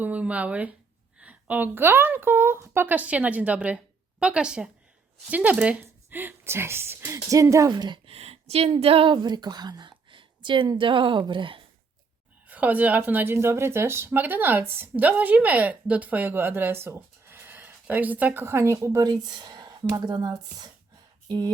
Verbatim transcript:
Mój mały. Ogonku! Pokaż się na dzień dobry. Pokaż się. Dzień dobry. Cześć. Dzień dobry. Dzień dobry, kochana. Dzień dobry. Wchodzę, a tu na dzień dobry też McDonald's. Dowozimy do twojego adresu. Także tak, kochani, Uber Eats, McDonald's i